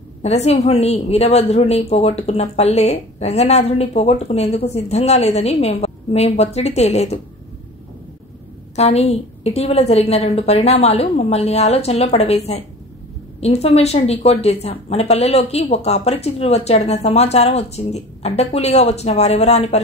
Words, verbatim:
నరసింహుణ్ణి వీరభద్రుణ్ణి పోగొట్టుకున్న పల్లె రంగనాథుణ్ణి పోగొట్టుకునేందుకు సిద్ధంగా లేదని మేము మేము ఒత్తిడి తేలేదు. కానీ ఇటీవల జరిగిన రెండు పరిణామాలు మమ్మల్ని ఆలోచనలో పడవేశాయి. ఇన్ఫర్మేషన్ డీకోడ్ చేశాం. మన పల్లెలోకి ఒక అపరిచితుడు వచ్చాడన్న సమాచారం వచ్చింది. అడ్డకూలీగా వచ్చిన వారెవరా అని